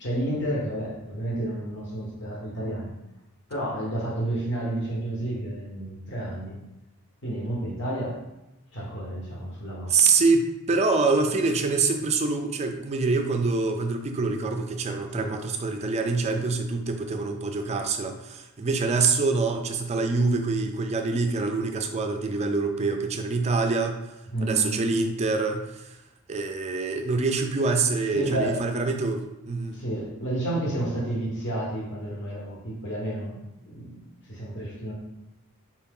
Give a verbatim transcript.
c'è l'Inter che vabbè, ovviamente non, non sono tutte italiane, però ha già fatto due finali di Champions League in tre anni, quindi comunque l'Italia c'è ancora, diciamo, sulla mappa. Sì, però alla fine ce n'è sempre solo, cioè, come dire, io quando, quando ero piccolo ricordo che c'erano tre quattro squadre italiane in Champions e tutte potevano un po' giocarsela. Invece adesso no, c'è stata la Juve quei- quegli anni lì che era l'unica squadra di livello europeo che c'era in Italia, adesso Mm. c'è l'Inter, e non riesci più a essere, Sì, cioè devi beh, fare veramente... mm, sì, ma diciamo che siamo stati viziati quando noi eravamo piccoli, almeno mm, se siamo cresciuti noi.